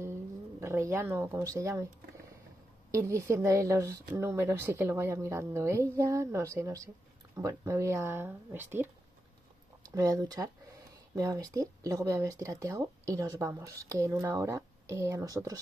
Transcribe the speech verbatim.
rellano o como se llame, ir diciéndole los números y que lo vaya mirando ella, no sé, no sé. Bueno, me voy a vestir, me voy a duchar, me voy a vestir, luego voy a vestir a Tiago y nos vamos, que en una hora eh, a nosotros